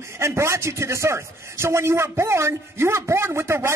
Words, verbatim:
and brought you to this earth. So when you were born, you were born with the right